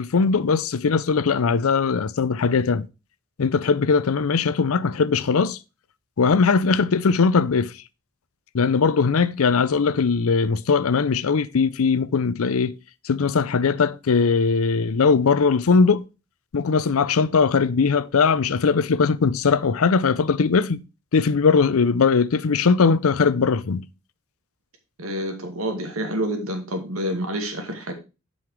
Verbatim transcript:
الفندق، بس في ناس تقول لك لا انا عايزاه استخدم حاجات تانية. انت تحب كده تمام ماشي، هاتهم معاك، ما تحبش خلاص. واهم حاجه في الاخر تقفل شنطك بقفل، لان برضو هناك يعني عايز اقول لك مستوى الامان مش قوي. في في ممكن تلاقي ايه، سيبت مثلا حاجاتك إيه، لو بره الفندق ممكن مثلا معاك شنطه خارج بيها بتاع مش قافلها بقفل كويس، ممكن تتسرق او حاجه، فيفضل تجيب قفل تقفل بيه بره بره- تقفل بيه الشنطه وانت خارج بره الفندق. آه طب اه دي حاجة حلوة جدا. طب آه، معلش آخر حاجة،